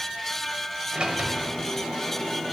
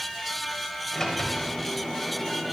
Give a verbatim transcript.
(no speech)